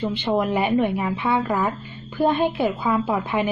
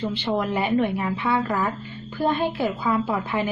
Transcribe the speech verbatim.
ชุมชนและหน่วยงานภาครัฐเพื่อให้เกิดความปลอดภัยใน